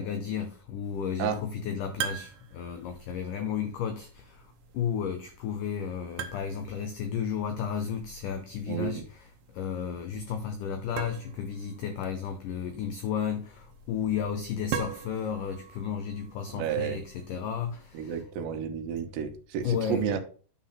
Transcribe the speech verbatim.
Agadir où euh, j'ai ah. profité de la plage. Euh, donc il y avait vraiment une côte où euh, tu pouvais euh, par exemple rester deux jours à Tarazout, c'est un petit village oui. euh, juste en face de la plage. Tu peux visiter par exemple Imsouane où il y a aussi des surfeurs, tu peux manger du poisson ouais. frais, et cetera. Exactement, il y a des vérités. C'est, c'est ouais. trop bien.